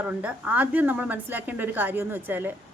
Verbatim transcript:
ണ്ട്. ആദ്യം നമ്മൾ മനസ്സിലാക്കേണ്ട ഒരു കാര്യം എന്ന് വെച്ചാൽ